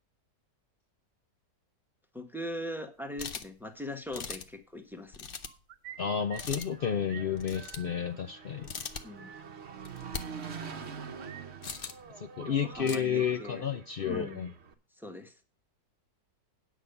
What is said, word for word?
僕、あれですね、町田商店結構行きますね。ああ、松田商店有名ですね。確かに。うん。あそこ、家横浜家系かな、系。一応。うん。うん。そうです。